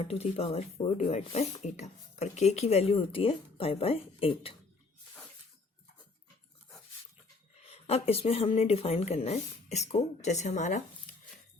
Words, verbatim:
To the power four divide by eight और के की वैल्यू होती है पाई बाय एट। अब इसमें हमने डिफाइन करना है इसको, जैसे हमारा